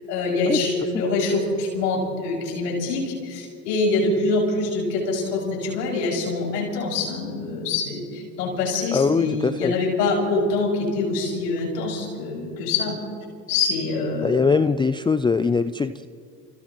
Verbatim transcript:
Heu, il y a Oui, tout à ch fait. le réchauffement, heu, climatique et il y a de plus en plus de catastrophes naturelles et elles sont intenses, hein, heu, c'est dans le passé, Ah c'est oui, tout à il y en fait. avait pas autant qui étaient aussi, heu, intenses que que ça. C'est, Bah, il y a heu même des choses, heu, inhabituelles qui